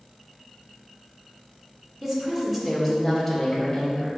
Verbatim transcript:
His presence there was enough to make her angry.